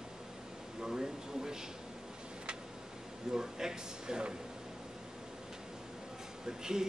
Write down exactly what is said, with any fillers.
your intuition, your X area. The key